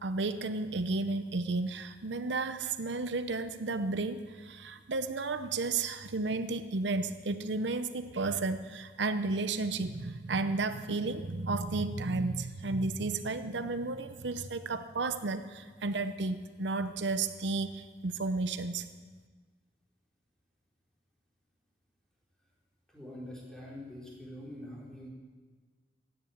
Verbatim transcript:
awakening again and again. When the smell returns, the brain does not just remain the events, it remains the person and relationship and the feeling of the times. And this is why the memory feels like a personal and a deep, not just the informations. To understand this phenomena, we